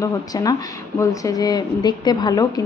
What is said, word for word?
হচ্ছে না, বলছে যে দেখতে ভালো